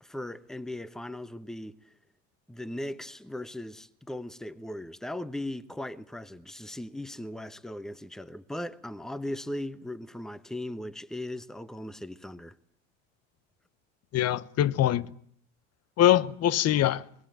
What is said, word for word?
for N B A Finals would be the Knicks versus Golden State Warriors. That would be quite impressive just to see East and West go against each other. But I'm obviously rooting for my team, which is the Oklahoma City Thunder. Yeah, good point. Well, we'll see. I,